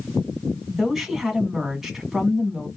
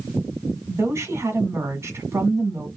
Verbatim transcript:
Though she had emerged from the moat